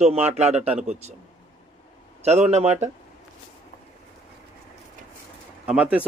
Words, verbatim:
నీతో మాట్లాడటానికి వచ్చాం. చదవండి మాట. ఆ మత్తయి